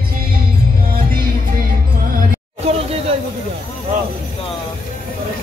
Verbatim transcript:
খরচ দিয়ে যাইব